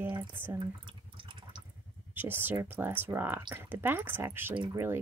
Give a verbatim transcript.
Yeah, it's some just surplus rock. The back's actually really